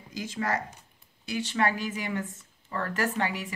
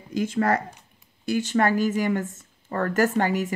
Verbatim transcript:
each ma each magnesium is, or this magnesium